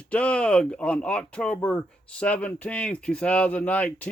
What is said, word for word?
Doug on October seventeenth, two thousand nineteen.